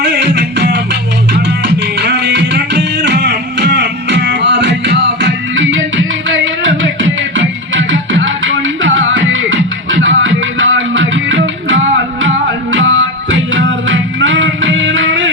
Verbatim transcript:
(no speech)